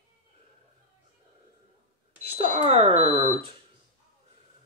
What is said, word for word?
Start!